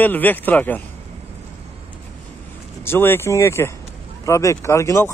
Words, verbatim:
Vectra ekan. Jil ikki ming ikki. Probek original.